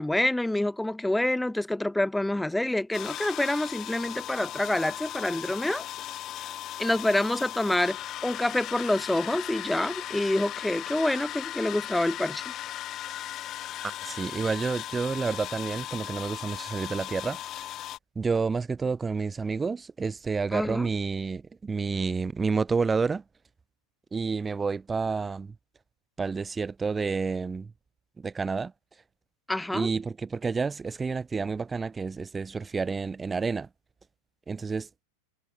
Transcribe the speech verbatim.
Bueno, y me dijo como que: "Bueno, entonces, ¿qué otro plan podemos hacer?". Y le dije que no, que nos fuéramos simplemente para otra galaxia, para Andrómeda, y nos fuéramos a tomar un café por los ojos y ya. Y dijo que qué bueno, que que le gustaba el parche. Ah, sí, igual yo, yo la verdad también, como que no me gusta mucho salir de la Tierra. Yo más que todo con mis amigos, este, agarro Ajá. mi, mi, mi moto voladora y me voy para el desierto de, de Canadá. Ajá. Y porque, porque allá es, es que hay una actividad muy bacana que es este, surfear en, en arena. Entonces